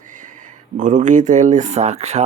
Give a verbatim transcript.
ಗುರುಗೀತೆಯಲ್ಲಿ ಸಾಕ್ಷಾತ್